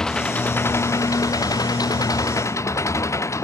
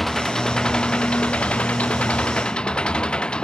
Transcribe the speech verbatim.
(no speech)